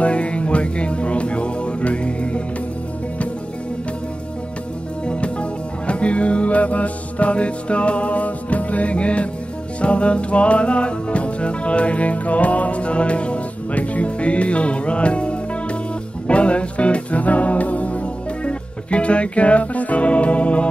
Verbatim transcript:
Waking from your dream. Have you ever studied stars twinkling in the southern twilight? Contemplating constellations makes you feel right. Well, it's good to know if you take care of the stars.